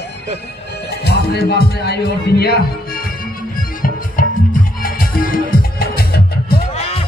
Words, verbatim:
बाप रे बाप रे, आई और दिया